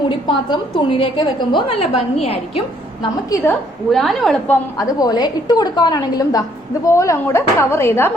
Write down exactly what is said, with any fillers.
മൂടിപ്പാത്രം തുണിയിലേക്ക് വെക്കുമ്പോൾ നല്ല ഭംഗിയായിരിക്കും. നമുക്കിത് ഊരാനും എളുപ്പം, അതുപോലെ ഇട്ട് കൊടുക്കാനാണെങ്കിലും ദാ ഇതുപോലെ അങ്ങോട്ട് കവർ ചെയ്താൽ